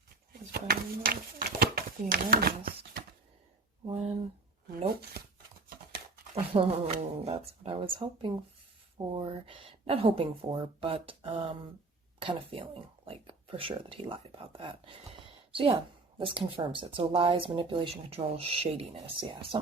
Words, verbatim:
Is be earnest when nope. That's what I was hoping for. Not hoping for, but um kind of feeling like for sure that he lied about that. So yeah, this confirms it. So lies, manipulation, control, shadiness. Yeah, something